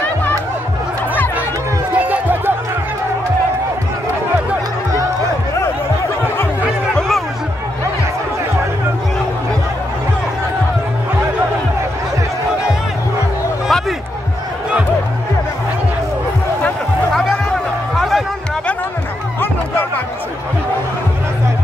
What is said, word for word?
Papi!